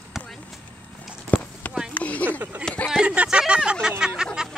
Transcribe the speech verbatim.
One. One. One, two.